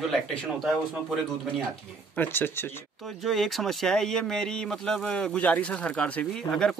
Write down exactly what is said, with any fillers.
जो लैक्टेशन होता है उसमें पूरे दूध में नहीं आती है। अच्छा अच्छा अच्छा। तो जो एक समस्या है ये मेरी मतलब गुजारिश है सरकार से भी, अगर